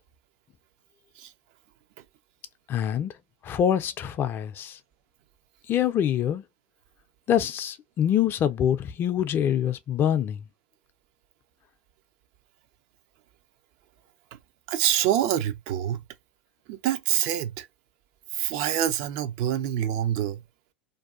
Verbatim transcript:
And forest fires. Every year, there's news about huge areas burning. I saw a report that said fires are now burning longer.